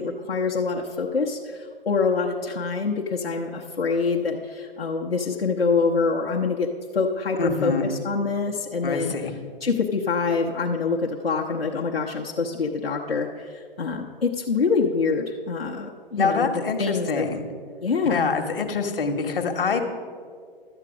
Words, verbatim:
requires a lot of focus or a lot of time because I'm afraid that, oh, this is going to go over, or I'm going to get fo- hyper-focused mm-hmm. on this. And then two fifty-five, I'm going to look at the clock and be like, oh my gosh, I'm supposed to be at the doctor. Um, it's really weird. Uh, now know, that's interesting. That, yeah. Yeah, it's interesting because I